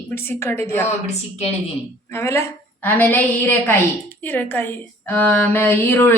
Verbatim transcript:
ಬಿಡಿಸಿಕೊಂಡಿದ್ಯಾ? ಬಿಡಿಸಿಕೊಂಡಿದೀನಿ. ಆಮೇಲೆ ಆಮೇಲೆ ಹೀರೆಕಾಯಿ ಹೀರೆಕಾಯಿ ಈರುಳ್ಳಿ